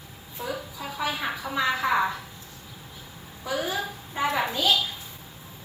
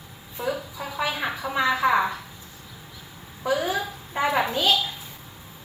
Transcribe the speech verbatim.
ปึ๊บค่อยๆหักเข้ามาค่ะปึ๊บได้แบบนี้